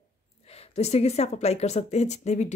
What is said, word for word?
तो इस तरीके से आप अप्लाई कर सकते हैं जितने भी